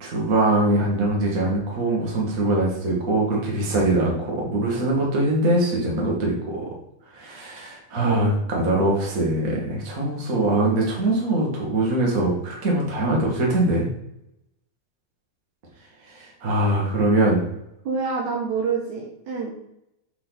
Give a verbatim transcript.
주방이 한정되지 않고 뭐 손 들고 다닐 수도 있고 그렇게 비싸지도 않고 물을 쓰는 것도 있는데 쓰지 않는 것도 있고 아 까다롭세 청소 아 근데 청소 도구 중에서 그렇게 뭐 다양한 게 없을 텐데 아 그러면 뭐야, 난 모르지. 응.